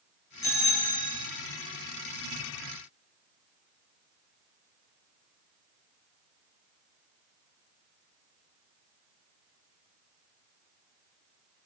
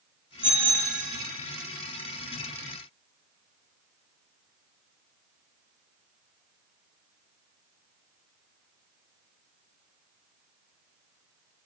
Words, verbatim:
(no speech)